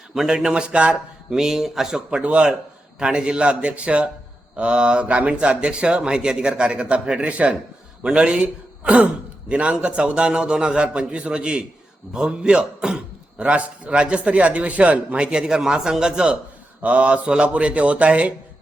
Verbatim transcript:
मंडळी नमस्कार, मी अशोक पडवळ, ठाणे जिल्हा अध्यक्ष, ग्रामीणचा अध्यक्ष, माहिती अधिकार कार्यकर्ता फेडरेशन. मंडळी दिनांक चौदा नऊ दोन हजार पंचवीस रोजी भव्य राज्यस्तरीय अधिवेशन माहिती अधिकार महासंघाचं सोलापूर येथे होत आहे.